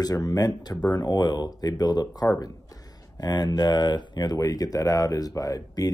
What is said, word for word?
are meant to burn oil, they build up carbon. And uh, you know, the way you get that out is by beating